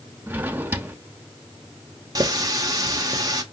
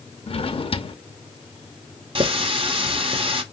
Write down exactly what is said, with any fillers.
(no speech)